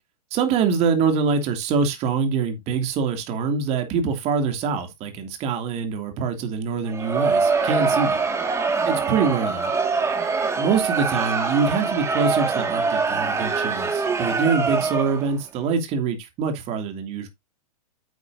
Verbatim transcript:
Sometimes the northern lights are so strong during big solar storms that people farther south, like in Scotland or parts of the northern U S, can see them. It's pretty rare though. Most of the time, you'd have to be closer to the Arctic to have a good chance, but during big solar events, the lights can reach much farther than usual.